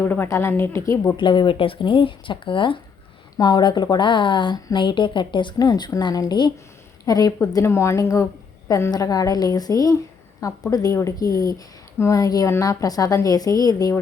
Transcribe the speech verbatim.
దేవుడి పటాలన్నిటికీ బొట్లు అవి పెట్టేసుకుని చక్కగా మామిడాకులు కూడా నైటే కట్టేసుకుని ఉంచుకున్నానండి. రేపు పొద్దున మార్నింగ్ పెందలగాడ లేచి అప్పుడు దేవుడికి ఏమన్నా ప్రసాదం చేసి దేవుడి